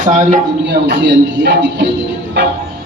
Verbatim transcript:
सारी दुनिया उसे अंधेरी दिखाई देती है।